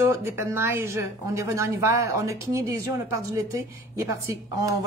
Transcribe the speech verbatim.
Des pets de neige, on est revenu en hiver, on a cligné des yeux, on a perdu l'été, il est parti. On va